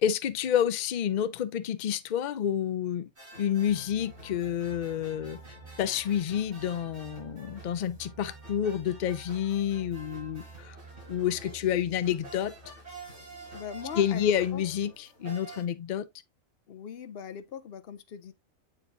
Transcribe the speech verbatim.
Est-ce que tu as aussi une autre petite histoire où une musique, heu, t'a suivi dans dans un petit parcours de ta vie ou ou est-ce que tu as une anecdote Bah, moi, qui est à liée à une l'époque musique, une autre anecdote? oui, bah, à l'époque, bah, comme je te dis